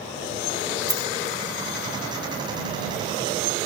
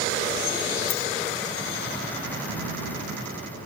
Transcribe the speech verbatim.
(no speech)